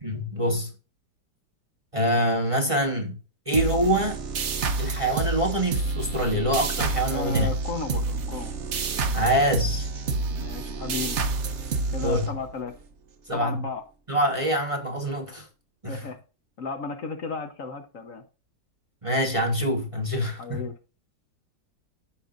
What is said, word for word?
مم. بص، آه مثلا ايه هو الحيوان الوطني في استراليا اللي هو اكتر حيوان موجود هناك؟ كونغر كونغر. عاش. ماشي حبيبي. كده دور. سبعة تلاتة. سبعة سبعة. أربعة. طبعا ايه يا عم هتنقص نقطة. لا، ما أنا كده كده هكسب هكسب يعني. ماشي، هنشوف هنشوف. حبيبي.